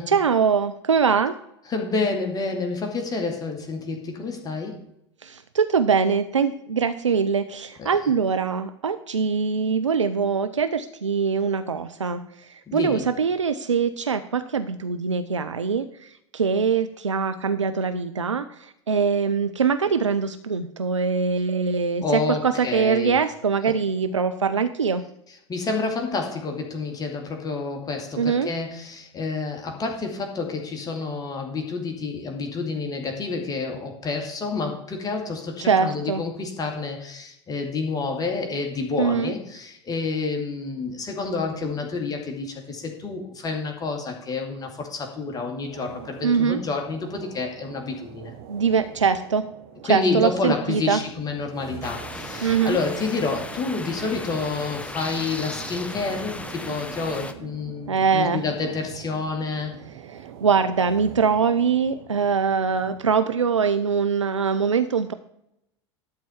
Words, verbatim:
Ciao, come va? Bene, bene, mi fa piacere sa sentirti. Come stai? Tutto bene, than grazie mille. Allora, oggi volevo chiederti una cosa. Volevo Dimmi. sapere se c'è qualche abitudine che hai, che ti ha cambiato la vita, ehm, che magari prendo spunto e se è qualcosa che Okay. riesco magari provo a farla anch'io. Mi sembra fantastico che tu mi chieda proprio questo, Mh-mh. perché, ehm, a parte il fatto che ci sono abituditi abitudini negative che ho perso, ma più che altro sto cercando di Certo. conquistarne, ehm, di nuove e di Mh-mh. buoni. Ehm, secondo anche una teoria che dice che se tu fai una cosa che è una forzatura ogni giorno per ventuno Mh-mh. giorni, dopodiché è un'abitudine. Dive certo, Quindi certo, l'ho dopo l'acquisisci sentita. come normalità. Mh-mh. Allora ti dirò, tu di solito fai la skincare? Tipo tro mhmm, usi la Eh. detersione? Guarda, mi trovi, uhm, proprio in un momento un po'